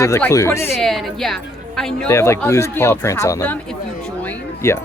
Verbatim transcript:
the like clues. Put it in, and yeah. I know they have like Blue's paw prints on them. them if you join. Yeah.